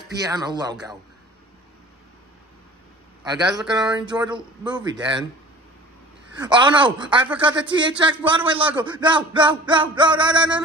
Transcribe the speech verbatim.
piano logo. I guys are going to enjoy the movie then. Oh no, I forgot the T H X Broadway logo. No, no, no, no, no, no, no.